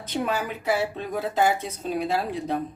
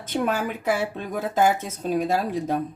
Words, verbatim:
పచ్చి మామిడికాయ పులిగూర తయారు చేసుకునే విధానం చూద్దాం.